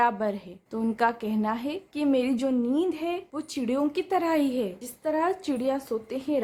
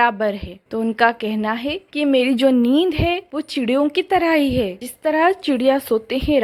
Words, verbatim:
बराबर है। तो उनका कहना है कि मेरी जो नींद है वो चिड़ियों की तरह ही है। जिस तरह चिड़िया सोते हैं